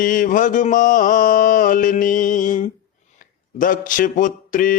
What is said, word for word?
Bhagamalini दक्षपुत्री